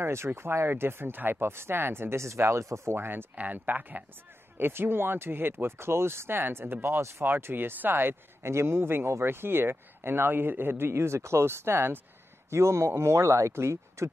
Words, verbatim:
require a different type of stance, and this is valid for forehands and backhands. If you want to hit with closed stance and the ball is far to your side and you're moving over here and now you hit, hit, use a closed stance, you're more, more likely to